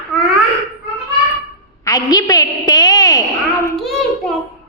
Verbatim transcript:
అగ్గిపెట్టె